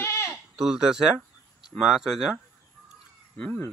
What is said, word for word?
তুলতেছে মাছ ওই যে হুম